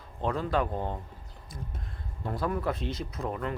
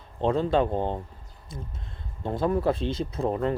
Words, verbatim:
오른다고 농산물 값이 이십 퍼센트 오르는